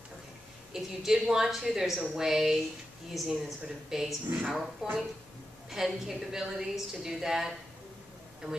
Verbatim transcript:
Okay. If you did want to, there's a way using the sort of base PowerPoint pen capabilities to do that.